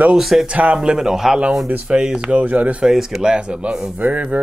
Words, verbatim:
no set time limit on how long this phase goes, y'all. This phase can last a, a very, very